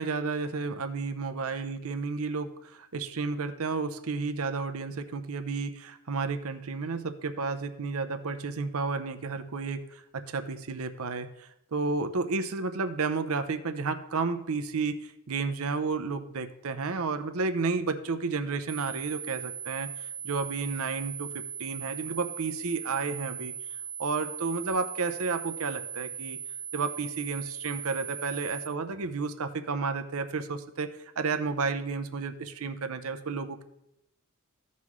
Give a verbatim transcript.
ज़्यादा जैसे अभी मोबाइल गेमिंग ही लोग स्ट्रीम करते हैं और उसकी ही ज़्यादा ऑडियंस है क्योंकि अभी हमारी कंट्री में ना सबके पास इतनी ज़्यादा परचेसिंग पावर नहीं है कि हर कोई एक अच्छा पीसी ले पाए। तो तो इस मतलब डेमोग्राफिक में जहाँ कम पीसी गेम्स जो हैं वो लोग देखते हैं और मतलब एक नई बच्चों की जनरेशन आ रही है जो कह सकते हैं, जो अभी नाइन टू फ़िफ़्टीन है जिनके पास पीसी आए हैं अभी। और तो मतलब आप कैसे आपको क्या लगता है कि जब आप पीसी गेम्स स्ट्रीम कर रहे थे, पहले ऐसा हुआ था कि व्यूज़ काफ़ी कम आते थे या फिर सोचते थे, अरे यार मोबाइल गेम्स मुझे स्ट्रीम करने चाहिए, उसपे लोगों